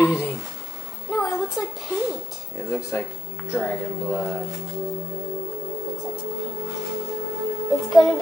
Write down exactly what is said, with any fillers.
Eating. No, it looks like paint. It looks like dragon blood. Looks like paint. It's gonna be